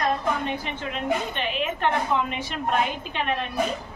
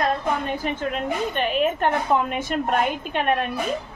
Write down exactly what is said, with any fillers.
Colour combination చూడండి, air colour combination bright colour అండి.